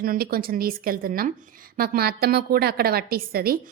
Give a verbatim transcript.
నుండి కొంచెం తీసుకెళ్తున్నాం. మాకు మా అత్తమ్మ కూడా అక్కడ పట్టిస్తుంది.